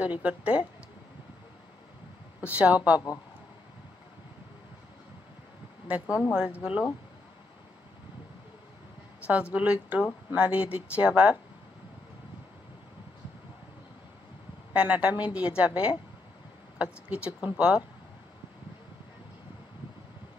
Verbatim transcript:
তৈরি করতে উৎসাহ পাবো। দেখুন মরিচগুলো, সসগুলো একটু নাড়িয়ে দিচ্ছি। আবার ফেনাটা মিলিয়ে যাবে কিছুক্ষণ পর।